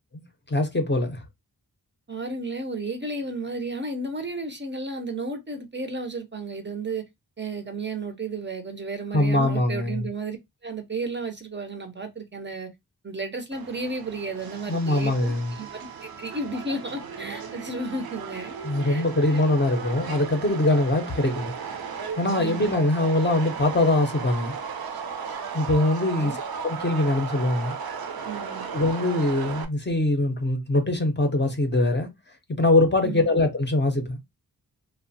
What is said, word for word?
கிளாஸ்க்கே போல. பாருங்களேன்! ஒரு ஏகலைவன் மாதிரி. ஆனா இந்த மாதிரியான விஷயங்கள்லாம் அந்த நோட்டு இது பேர்லாம் வச்சிருப்பாங்க. இது வந்து அ கம்மியான நோட்டு, இது வே கொஞ்சம் வேற ஆமா, மாதிரியான நோட்டு ஆமாங்க. அப்படின்ற மாதிரி அந்த பேர்லாம் வச்சிருக்குவாங்க. நான் பார்த்துருக்கேன். அந்த அந்த லெட்டர்ஸ்லாம் புரியவே புரியாது. அந்த மாரி ஆமா, ஏ ஆமாங்க. Two, B one, B three இப்படிலாம் வச்சுருவாங்கங்க. அது ரொம்ப கடினமான ஒண்ணா இருக்கும். அத கத்துக்கிறதுக்கான வாய்ப்பு கிடைக்கல. ஏன்னா ம்ஹ்ம். எப்படின்னாங்க, அவங்கலாம் வந்து பார்த்தா தான் வாசிப்பாங்க. இப்போ வந்து சரி, இசை சரி. கேள்வி ஞானம்னு சொல்லுவாங்க. ம்ஹ்ம். இது வந்து இசை நொ நொட்டேஷன் பார்த்து வாசிக்கிறது வேற. இப்ப நான் ஒரு பாட்டு ம்ஹ்ம். கேட்டாலே அடுத்த நிமிஷம் வாசிப்பேன்.